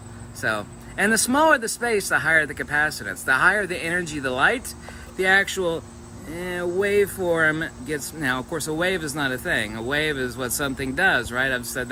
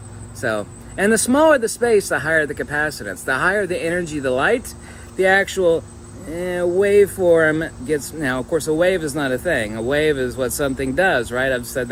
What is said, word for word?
So, and the smaller the space, the higher the capacitance. The higher the energy of the light, the actual eh, waveform gets... Now, of course, a wave is not a thing. A wave is what something does, right? I've said